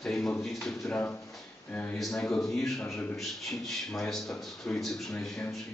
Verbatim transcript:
tej modlitwy, która jest najgodniejsza, żeby czcić majestat Trójcy Przenajświętszej.